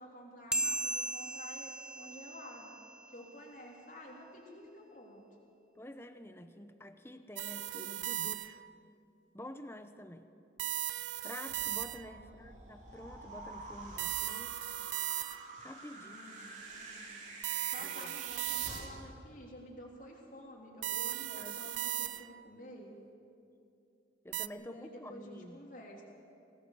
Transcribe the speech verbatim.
comprar massa, eu vou comprar esses congelados, que eu ponho na airfryer, rapidinho fica pronto. Pois é, menina, aqui, aqui tem aquele duducho, bom demais também. Prático, bota na airfryer, tá pronto, bota no forno, tá pronto, rapidinho. Tá, aqui, já me deu foi fome, eu vou fazer alguma coisa pra comer. Eu também tô com fome. E depois a gente conversa.